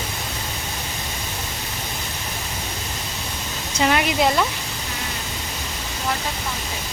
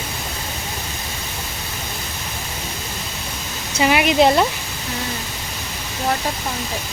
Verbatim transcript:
ಚೆನ್ನಾಗಿದೆ ಅಲ್ಲ water fountain.